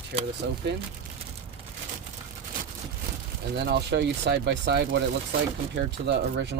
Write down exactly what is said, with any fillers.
Tear this open. And then I'll show you side by side what it looks like compared to the original